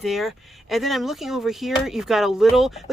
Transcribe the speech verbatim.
there. And then I'm looking over here, you've got a little,